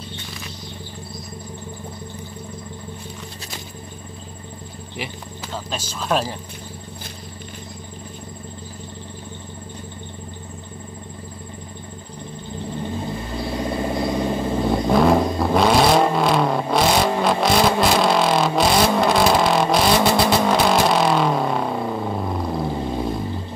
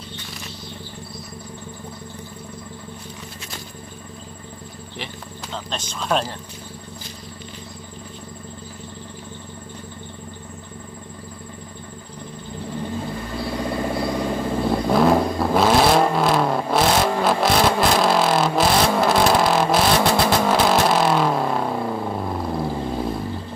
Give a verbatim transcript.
Oke, kita tes suaranya.